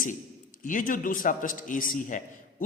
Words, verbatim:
से, ये जो दूसरा पृष्ठ ए सी है